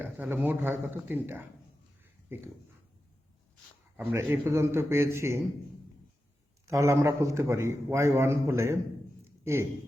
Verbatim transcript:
তাহলে মোট হয় কত? তিনটা এ কিউব। আমরা এই পর্যন্ত পেয়েছি, তাহলে আমরা বলতে পারি ওয়াই ওয়ান হলে এ